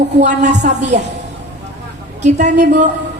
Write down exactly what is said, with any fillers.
Ukuan nasabiah kita nih Bu,